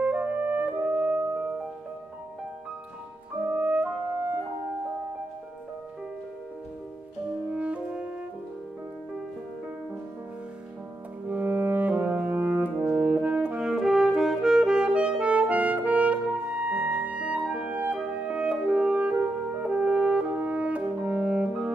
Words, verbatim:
(no speech)